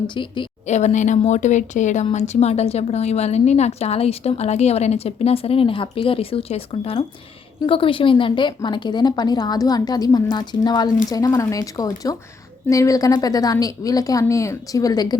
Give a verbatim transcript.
ఎవరినైనా మోటివేట్ చేయడం, మంచి మాటలు చెప్పడం ఇవన్నీ నాకు చాలా ఇష్టం. అలాగే ఎవరైనా చెప్పినా సరే నేను హ్యాపీగా రిసీవ్ చేసుకుంటాను. ఇంకొక విషయం ఏంటంటే మనకి ఏదైనా పని రాదు అంటే అది మన చిన్న వాళ్ళ నుంచి అయినా మనం నేర్చుకోవచ్చు. నేను వీళ్ళకన్నా పెద్దదాన్ని, వీళ్ళకే అన్ని వీళ్ళ దగ్గర